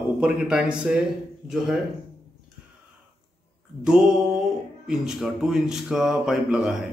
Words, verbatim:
ऊपर के टैंक से जो है दो इंच का टू इंच का पाइप लगा है।